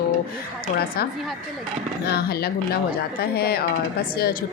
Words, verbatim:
तो थोड़ा सा हल्ला गुल्ला हो जाता है और बस